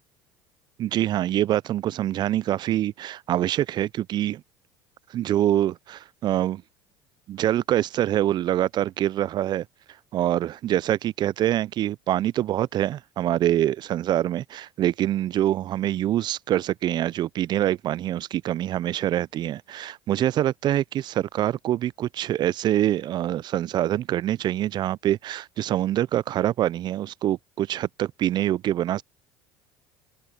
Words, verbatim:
जी हाँ, ये बात उनको समझानी काफी आवश्यक है, क्योंकि जो अ, जल का स्तर है वो लगातार गिर रहा है। और जैसा कि कहते हैं कि पानी तो बहुत है हमारे संसार में, लेकिन जो हमें यूज़ कर सकें या जो पीने लायक पानी है उसकी कमी हमेशा रहती है। मुझे ऐसा लगता है कि सरकार को भी कुछ ऐसे अ, संसाधन करने चाहिए जहाँ पे जो समुंदर का खारा पानी है उसको कुछ हद तक पीने योग्य बना।